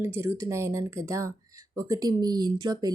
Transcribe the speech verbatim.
జరుగుతున్నాయన్నాను కదా, ఒకటి మీ ఇంట్లో పెళ్లి